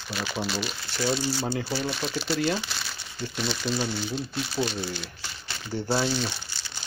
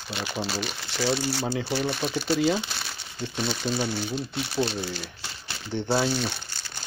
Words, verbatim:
para cuando sea el manejo de la paquetería, este no tenga ningún tipo de, de daño.